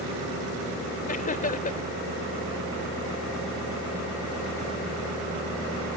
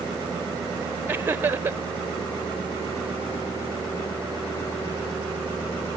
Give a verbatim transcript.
(no speech)